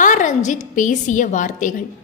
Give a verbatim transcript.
R Ranjith பேசிய வார்த்தைகள்.